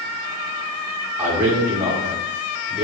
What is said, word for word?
I really love